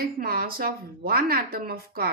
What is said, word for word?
mass of one atom of carbon